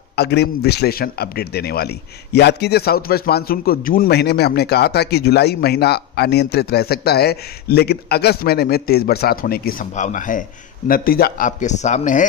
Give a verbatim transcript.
अग्रिम विश्लेषण अपडेट देने वाली। याद कीजिए, साउथ वेस्ट मानसून को जून महीने में हमने कहा था कि जुलाई महीना अनियंत्रित रह सकता है, लेकिन अगस्त महीने में तेज बरसात होने की संभावना है। नतीजा आपके सामने है।